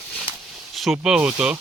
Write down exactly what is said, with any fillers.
सोपं होतं